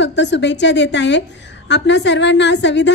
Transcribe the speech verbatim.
फक्त शुभेच्छा देत आहे. आपणा सर्वांना संविधान